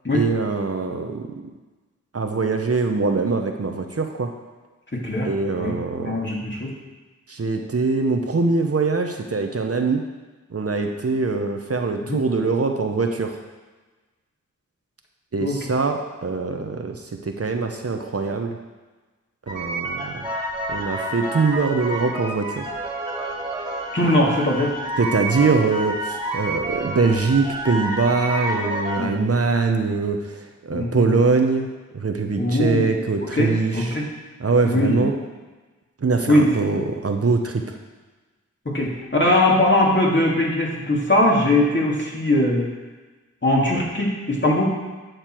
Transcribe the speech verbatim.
et Oui, euh, à voyager moi-même avec ma voiture, quoi. c'est clair. Et Oui, euh, on j'ai des choses. j'ai été, mon premier voyage, c'était avec un ami. On a été euh, faire le tour de l'Europe en voiture. Et Ok. ça, euh, c'était quand même assez incroyable. Euh, on a fait tout le nord de l'Europe en voiture. Tout le nord, c'est-à-dire? C'est-à-dire euh, euh, Belgique, Pays-Bas, euh, Allemagne, euh, euh, Mhm. Pologne, République Ouh, tchèque, Autriche, Autriche. Ah ouais, vraiment. Oui, On a fait un oui. beau, un beau trip. Ok. Euh, en parlant un peu de pays et tout ça, j'ai été aussi euh, en Turquie, Istanbul.